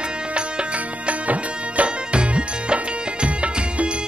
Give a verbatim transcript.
(no speech)